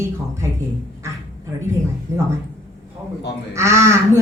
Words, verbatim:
ของไทยเทอ่ะเราได้เพลงอะไรนึกออกไหมข้อมืออ่า